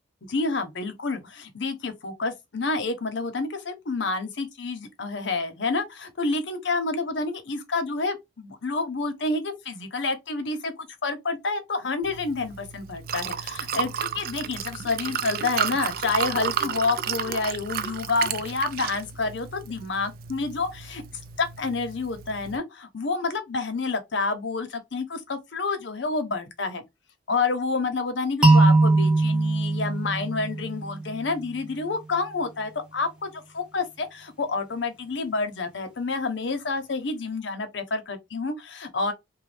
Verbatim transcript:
जी हाँ, बिल्कुल। देखिए फ़ोकस ना एक मतलब होता है ना कि सिर्फ़ मानसिक चीज़ अ, है, है ना? तो लेकिन क्या मतलब होता है ना कि इसका जो है ब लोग बोलते हैं कि फ़िज़िकल एक्टिविटी से कुछ फ़र्क पड़ता है, तो हंड्रेड एंड टेन परसेंट पड़ता है। अ, क्योंकि देखिए जब शरीर चलता है ना, चाहे हल्की वॉक हो या यो योगा हो या आप डांस कर रहे हो, तो दिमाग में जो स्टक एनर्जी होता है ना, वो मतलब बहने लगता है। आप बोल सकते हैं कि उसका फ्लो जो है वो बढ़ता है। और वो मतलब होता है नहीं कि जो आपको बेचैनी या माइंड वैंडरिंग बोलते हैं ना, धीरे-धीरे वो कम होता है, तो आपको जो फ़ोकस है वो ऑटोमैटिकली बढ़ जाता है। तो मैं हमेशा से ही जिम जाना प्रेफ़र करती हूँ और